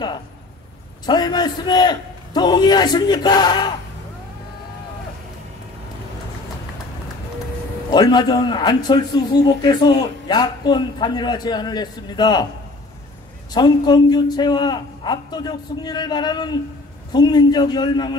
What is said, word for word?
저의 말씀에 동의하십니까? 얼마 전 안철수 후보께서 야권 단일화 제안을 했습니다. 정권 교체와 압도적 승리를 바라는 국민적 열망을